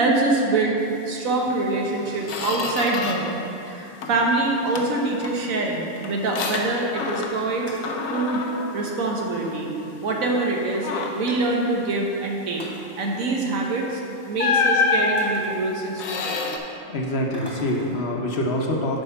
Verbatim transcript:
helps us build strong relationships outside home. Family also teaches sharing, without whether it is toy, food, responsibility, whatever it is, we learn to give and take, and these habits makes us caring individuals in society. Exactly. See, uh, we should also talk